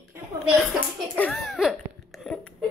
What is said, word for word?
Beijo.